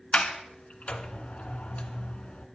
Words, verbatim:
(no speech)